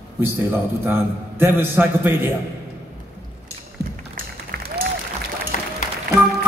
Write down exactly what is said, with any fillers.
Questa è la Tutan Devil's Psychopedia.